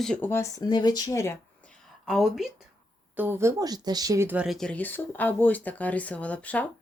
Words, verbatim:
у вас не вечеря, а обід, то ви можете ще відварити рису, або ось така рисова лапша.